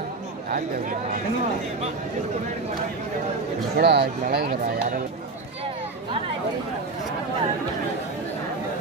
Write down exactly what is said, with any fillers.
ಕೂಡ ಯಾರೆಲ್ಲ